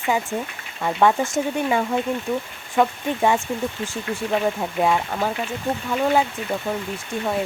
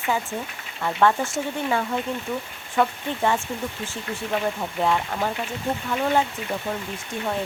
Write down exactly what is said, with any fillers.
আছে। আর বাতাসটা যদি না হয় কিন্তু সবটি গাছ কিন্তু খুশি খুশিভাবে থাকবে। আর আমার কাছে খুব ভালো লাগছে যখন বৃষ্টি হয়